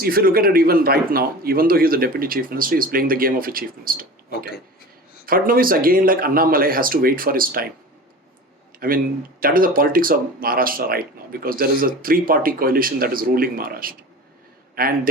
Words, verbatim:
if you look at it even right now, even though he's the deputy chief minister, he's playing the game of a chief minister. Okay. Fadnavis, again, like Annamalai, has to wait for his time. I mean, that is the politics of Maharashtra right now, because there is a three-party coalition that is ruling Maharashtra. And